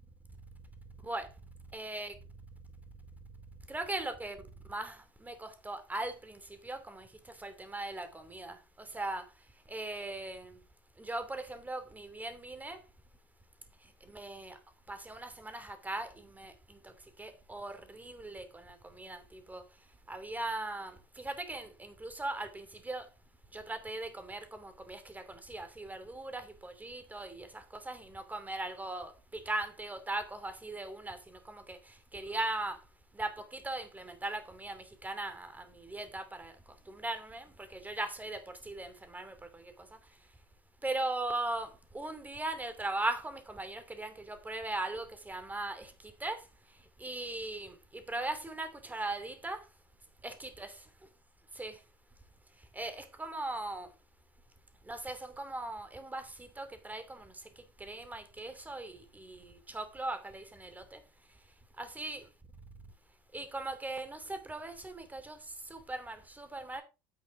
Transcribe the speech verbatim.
Bueno, eh, creo que lo que más me costó al principio, como dijiste, fue el tema de la comida. O sea, eh, yo, por ejemplo, ni bien vine, me pasé unas semanas acá y me intoxiqué horrible con la comida, tipo, había, fíjate que incluso al principio yo traté de comer como comidas que ya conocía, así verduras y pollito y esas cosas y no comer algo picante o tacos o así de una, sino como que quería de a poquito de implementar la comida mexicana a, a mi dieta para acostumbrarme, porque yo ya soy de por sí de enfermarme por cualquier cosa. Pero un día en el trabajo mis compañeros querían que yo pruebe algo que se llama esquites y, y probé así una cucharadita, esquites, sí. Eh, es como, no sé, son como, es un vasito que trae como no sé qué crema y queso y, y choclo, acá le dicen elote. Así, y como que, no sé, probé eso y me cayó súper mal, súper mal.